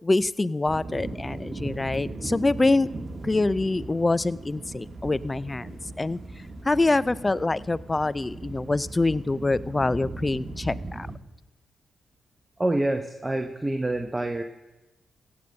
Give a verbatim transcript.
wasting water and energy, right? So my brain clearly wasn't in sync with my hands. And have you ever felt like your body, you know, was doing the work while your brain checked out? Oh yes, I've cleaned an entire